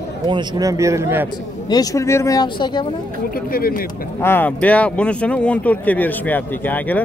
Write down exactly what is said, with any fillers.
o'n uch million berilmayapti. Nech pul bermayapsiz aka buni? o'n to'rt ga bermayapman. Ha, bu bunisini o'n to'rt ga berishmayapti ekan akalar.